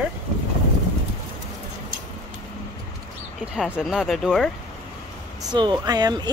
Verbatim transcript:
It has another door, so I am